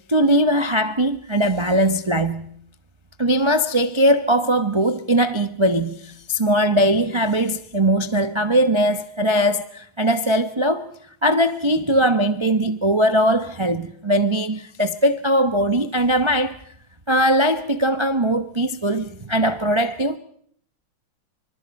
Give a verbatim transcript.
to live a happy and a balanced life. We must take care of our both in a equally. Small daily habits, emotional awareness, rest, and a self-love are the key to uh, maintain the overall health. When we respect our body and our mind, uh, life become a more peaceful and a productive